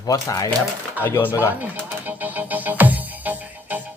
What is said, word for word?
เพราะสายครับเอาโยนไปก่อน